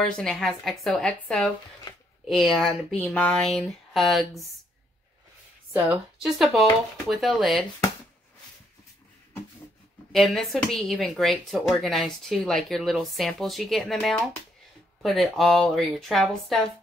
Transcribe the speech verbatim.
and it has X O X O and Be Mine, Hugs. So just a bowl with a lid. And this would be even great to organize too, like your little samples you get in the mail. Put it all, or your travel stuff.